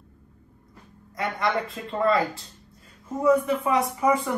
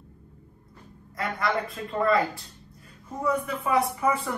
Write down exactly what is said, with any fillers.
an electric light. Who was the first person